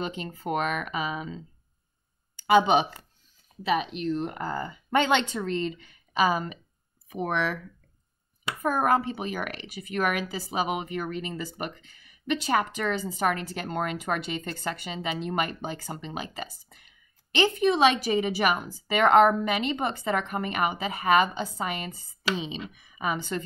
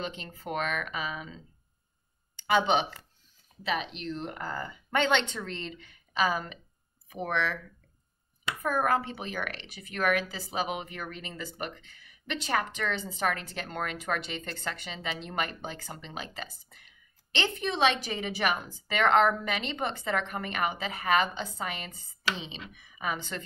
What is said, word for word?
looking for um, a book that you uh, might like to read um, for for around people your age. If you are at this level, if you're reading this book, the chapters and starting to get more into our J FIC section, then you might like something like this. If you like Jada Jones, there are many books that are coming out that have a science theme. Um, so if